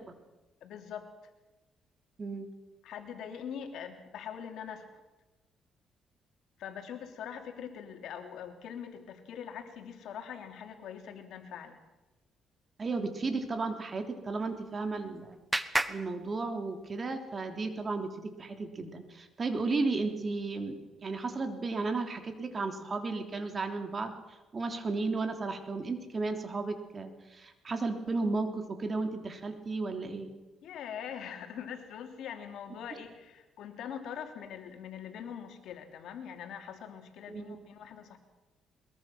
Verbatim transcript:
بالظبط. حد ضايقني آه، بحاول ان انا اسكت. فبشوف الصراحة فكرة ال... او او كلمة التفكير العكسي دي الصراحة يعني حاجة كويسة جدا فعلا. ايوه بتفيدك طبعا في حياتك طالما انت فاهمه ال- الموضوع وكده، فدي طبعا بتفيدك في حياتك جدا. طيب قولي لي انت، يعني حصلت ب... يعني انا حكيت لك عن صحابي اللي كانوا زعلانين من بعض ومشحونين وانا صلحتهم، انت كمان صحابك حصل بينهم موقف وكده وانت اتدخلتي ولا ايه؟ ياه بس بصي يعني الموضوع ايه، كنت انا طرف من ال... من اللي بينهم مشكلة، تمام؟ يعني انا حصل مشكلة بيني وبين واحدة صاحبتي،